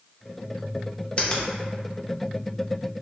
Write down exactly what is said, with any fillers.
(no speech)